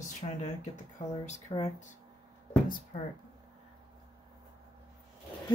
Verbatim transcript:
Just trying to get the colors correct. This part